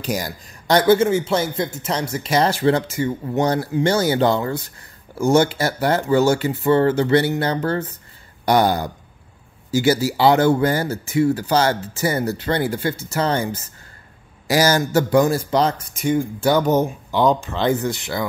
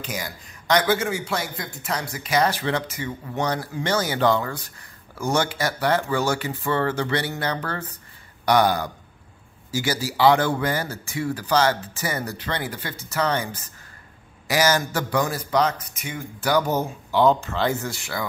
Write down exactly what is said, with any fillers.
can. All right, we're going to be playing fifty times the cash. We're up to one million dollars. Look at that. We're looking for the winning numbers. Uh, you get the auto win, the two, the five, the ten, the twenty, the fifty times, and the bonus box to double all prizes shown.